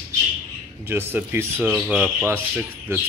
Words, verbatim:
just a piece of uh, plastic that's